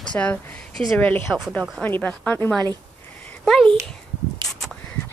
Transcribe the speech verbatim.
So she's a really helpful dog, aren't you, Beth? Aren't you, Miley? Miley!